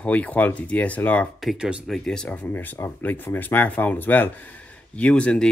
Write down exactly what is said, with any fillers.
high quality D S L R pictures like this, or from your or like from your smartphone as well, using the